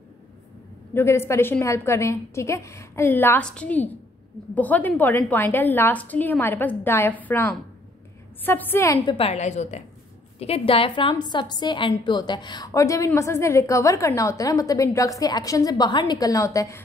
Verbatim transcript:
जो कि रेस्पिरेशन में हेल्प कर रहे हैं, ठीक है। एंड लास्टली बहुत इंपॉर्टेंट पॉइंट है, लास्टली हमारे पास डायफ्राम सबसे एंड पे पैरालाइज होता है, ठीक है। डायफ्राम सबसे एंड पे होता है और जब इन मसल्स ने रिकवर करना होता है ना, मतलब इन ड्रग्स के एक्शन से बाहर निकलना होता है,